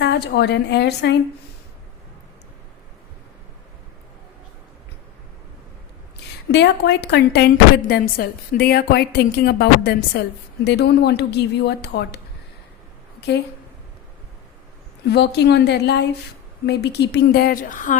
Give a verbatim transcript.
Sag or an air sign. They are quite content with themselves. They are quite thinking about themselves. They don't want to give you a thought. Okay? Working on their life, maybe keeping their heart